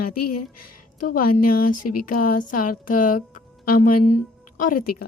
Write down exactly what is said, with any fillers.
आती है तो वान्या, शिविका, सार्थक, अमन और रितिका